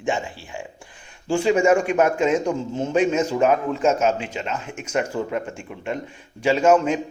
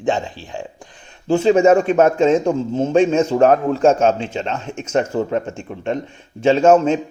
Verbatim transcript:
जा रही है। दूसरे बाजारों की बात करें तो मुंबई में सूडान वूल का काबनी चना इकसठ सौ रुपये प्रति कुंटल, जलगांव में